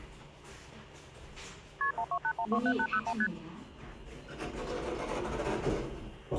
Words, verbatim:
문이 닫힙니다.